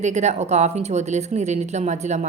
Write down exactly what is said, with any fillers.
దగ్గర ఒక half inch వదిలేసుకుని రెండిట్లో మధ్యలో